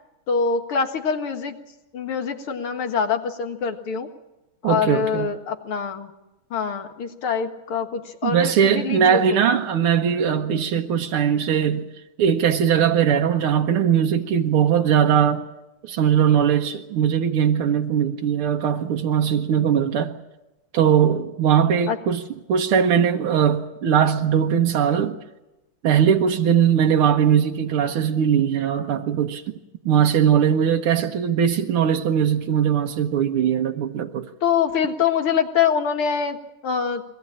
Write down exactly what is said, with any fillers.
तो classical music music सुनना मैं ज्यादा पसंद करती हूँ। और ओके ओके। अ, अपना, हाँ, इस टाइप का कुछ, और मैं वैसे मैं रिलीजियस भी ना, हूँ। मैं भी अ, पिछले कुछ टाइम से एक ऐसी जगह पे रह रहा हूँ जहाँ पे ना म्यूजिक की बहुत ज्यादा, समझ लो, नॉलेज मुझे भी गेन करने को मिलती है और काफी कुछ वहाँ सीखने को मिलता है। तो वहाँ पे कुछ अच्छा। कुछ टाइम मैंने, लास्ट दो तीन साल पहले कुछ दिन मैंने वहाँ पे म्यूजिक की क्लासेस भी ली हैं, और काफी कुछ वहाँ से नॉलेज, मुझे कह सकते हो तो बेसिक नॉलेज तो म्यूजिक की मुझे वहाँ से हो ही गई है लगभग लगभग। तो फिर तो मुझे लगता है उन्होंने